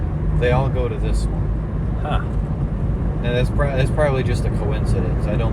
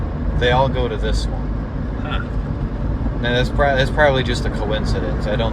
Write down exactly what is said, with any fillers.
They all go to this one. Huh. Now, that's, pro that's probably just a coincidence. I don't